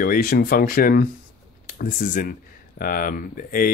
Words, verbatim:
function. This is in um, A